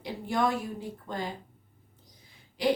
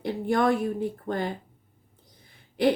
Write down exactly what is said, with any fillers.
in your unique way. It